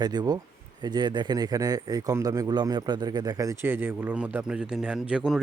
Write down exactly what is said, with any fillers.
দেব। এই যে দেখেন এখানে এই কম দামিগুলো আমি আপনাদেরকে দেখা দিচ্ছি। এই যে এগুলোর মধ্যে আপনি যদি নেন যে কোনো